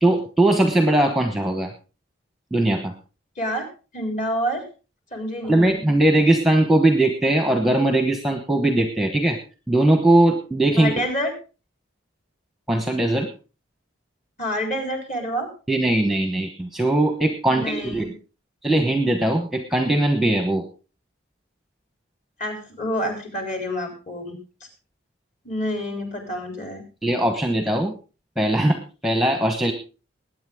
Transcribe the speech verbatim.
तो तो सबसे बड़ा कौन सा होगा दुनिया का? क्या? ठंडा और समझे मतलब नहीं। में ठंडे रेगिस्तान को भी देखते हैं और गर्म रेगिस्तान को भी देखते हैं, ठीक है? दोनों को देखेंगे। डेजर्ट। कौन सा डेजर्ट? थार डेजर्ट कह रहे हो आप? जी नहीं नहीं नहीं, जो एक कॉन्टिनेंट भी, नहीं। चलिए हिंट देता हूँ, एक कॉन्टिनेंट भी है वो। अफ, वो अफ्रीका कह रही हूँ मैं आपको। नहीं नहीं पता मुझे। चलिए ऑप्शन देता हूँ। पहला पहला ऑस्ट्रेलिया,